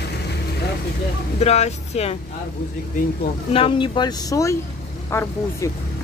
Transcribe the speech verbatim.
Здравствуйте. Здрасте. Арбузик, дыньку. Нам небольшой арбузик.